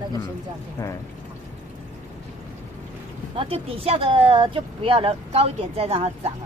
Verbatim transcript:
那个生长。嗯。然后就底下的就不要了，高一点再让它长了。